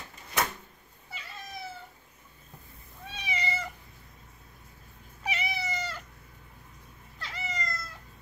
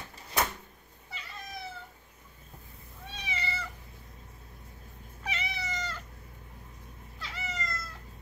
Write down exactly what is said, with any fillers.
(no speech)